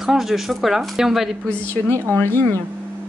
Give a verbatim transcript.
tranches de chocolat et on va les positionner en ligne.